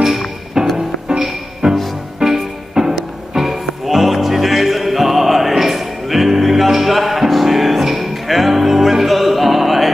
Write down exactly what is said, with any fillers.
Forty days and nights, living under hatches, careful with the light.